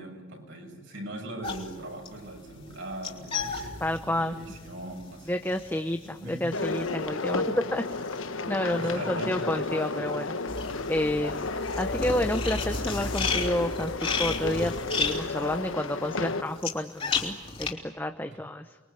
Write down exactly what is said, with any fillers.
pantallas. Si no es la del trabajo, es la del celular. Tal cual. Yo quedo cieguita, yo quedo cieguita en cualquier momento. No, pero no uso tiempo encima, pero bueno. Eh, así que bueno, un placer charlar contigo, Francisco. Otro día seguimos charlando y cuando consigas trabajo, cuéntame, ¿sí? De qué se trata y todo eso.